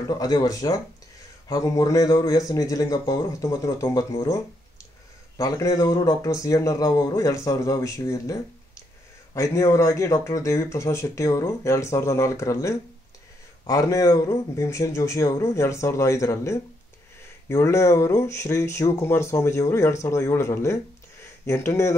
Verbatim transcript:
ಅದೇ ವರ್ಷ. ಹಾಗೂ ಮೂರನೇದವರು ಎಸ್ ನಿಜಲಿಂಗಪ್ಪ ಅವರು ಹತ್ತೊಂಬತ್ತು ನೂರ ತೊಂಬತ್ತ್ಮೂರು. ನಾಲ್ಕನೇದವರು doctor C N R Rao ಅವರು ಎರಡು ಸಾವಿರದ ವಿಶ್ವವಿಯಲ್ಲಿ. ಐದನೇವರಾಗಿ ಡಾಕ್ಟರ್ ದೇವಿ ಪ್ರಸಾದ್ ಶೆಟ್ಟಿ ಅವರು ಎರಡು ಸಾವಿರದ ನಾಲ್ಕರಲ್ಲಿ. ಆರನೇವರು ಭೀಮಸೇನ್ ಜೋಶಿ ಅವರು ಎರಡು ಸಾವಿರದ ಐದರಲ್ಲಿ. ಏಳನೇವರು ಶ್ರೀ ಶಿವಕುಮಾರ ಸ್ವಾಮೀಜಿಯವರು ಎರಡು ಸಾವಿರದ ಏಳರಲ್ಲಿ. ಎಂಟನೇ